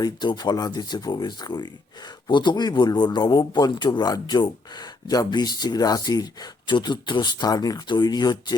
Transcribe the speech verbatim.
তো ফলাদেশে প্রবেশ করি। প্রথমেই বলবো নবম পঞ্চম রাজযোগ, যা বৃশ্চিক রাশির চতুর্থ স্থানে তৈরি হচ্ছে